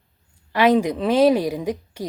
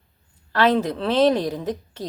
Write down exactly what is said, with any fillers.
ஐந்து மேலிருந்து கீழ்.